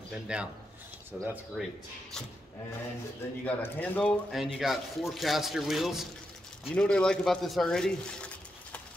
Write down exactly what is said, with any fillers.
bend down. So that's great. And then you got a handle and you got four caster wheels. You know what I like about this already?